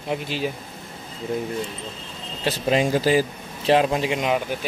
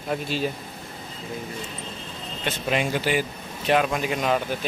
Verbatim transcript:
आ की चीज़ है स्प्रिंग ते चार पांच गरनाट दिते।